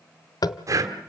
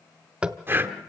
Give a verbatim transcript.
(no speech)